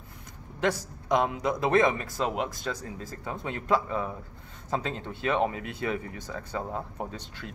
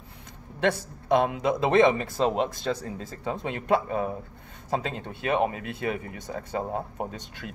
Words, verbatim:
that's um, the, the way a mixer works, just in basic terms. When you plug uh, something into here, or maybe here if you use the X L R for this three